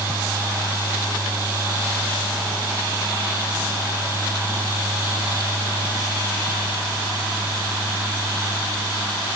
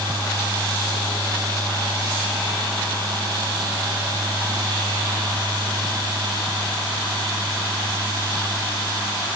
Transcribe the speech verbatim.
(no speech)